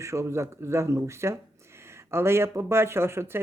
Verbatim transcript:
Пішов, загнувся. Але я побачила, що цей